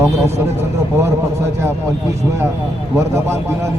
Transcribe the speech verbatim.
काँग्रेस शरदचंद्र पवार पक्षाच्या पंचवीसव्या वर्धापन दिनानिमित्त